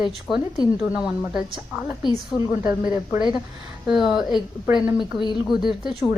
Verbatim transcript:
తెచ్చుకొని తింటున్నాం అనమాట. చాలా పీస్ఫుల్గా ఉంటుంది. మీరు ఎప్పుడైనా ఎప్పుడైనా మీకు వీలు కుదిరితే చూడండి.